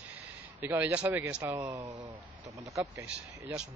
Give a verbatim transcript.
Y claro, ella sabe que he estado tomando cupcakes. Ella es un